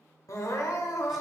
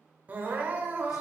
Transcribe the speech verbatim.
(no speech)